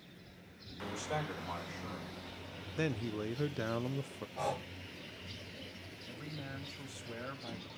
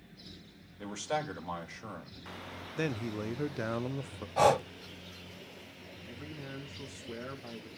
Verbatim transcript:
They were staggered at my assurance. Then he laid her down on the floor. Every man shall swear by the